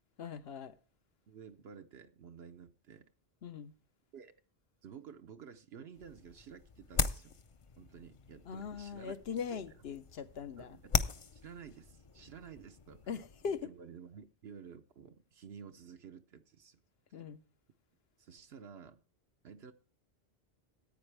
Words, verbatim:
はいはい。で、バレて問題になって、うん。で、僕ら、僕らよにんいたんですけど、白切ってたんですよ。本当にやってるって知ああ、らないやってないってみたいな。言っちゃったんだ。知らないです。知らないですと。やっぱりでも、いわゆるこう、否認を続けるってやつですよ。うん。そしたら、相手の